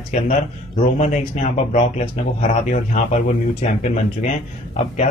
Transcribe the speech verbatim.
के अंदर Roman Reigns ने यहाँ पर ब्रॉक लेसनर को हरा दिया और यहाँ पर वो न्यू चैंपियन बन चुके हैं। अब क्या